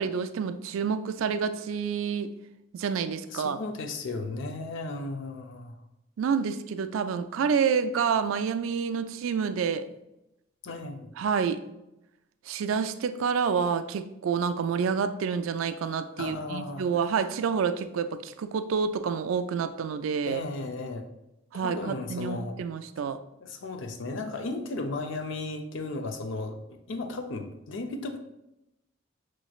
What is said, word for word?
ぱりどうしても注目されがちじゃないですそうか。ですよね。うん。なんですけど、多分彼がマイアミのチームで、ええ。はい、しだしてからは結構なんか盛り上がってるんじゃないかなっていう印象は、ああ、はい、ちらほら結構やっぱ聞くこととかも多くなったのええ、で、ええ。多はい、勝分、手に思ってその、ました。そうですね。なんか、インテルマイアミっていうのが、その、今多分、デイビッド